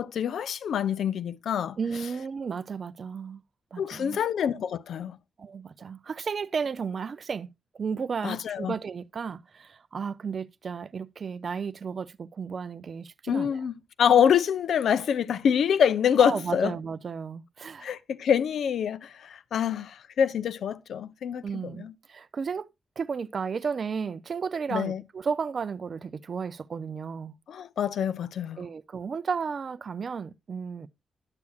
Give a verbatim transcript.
것들이 훨씬 많이 생기니까 음 맞아, 맞아. 좀 맞아. 분산되는 것 같아요. 어 맞아. 학생일 때는 정말 학생, 공부가 주가 맞아요. 되니까 아 근데 진짜 이렇게 나이 들어 가지고 공부하는 게 쉽지가 않아요. 음. 아 어르신들 말씀이 다 일리가 있는 어 맞아요, 거였어요. 맞아요. 이 괜히 아 그때가 진짜 좋았죠, 생각해 음. 보면. 그 생각해 보니까 예전에 친구들이랑 네. 도서관 가는 거를 되게 좋아했었거든요. 맞아요, 맞아요. 예. 그 혼자 가면 음